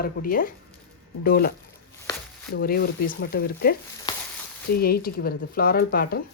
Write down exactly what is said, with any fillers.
வரக்கூடிய டோலா இது ஒரே ஒரு பீஸ் மட்டும் இருக்குது. த்ரீ எயிட்டிக்கு வருது. Floral pattern.